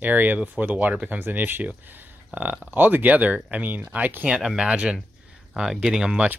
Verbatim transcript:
area before the water becomes an issue. Uh, altogether, I mean, I can't imagine uh, getting a much